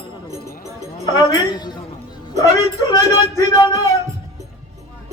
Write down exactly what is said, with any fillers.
আমি আমি চলে যাচ্ছি দাদা।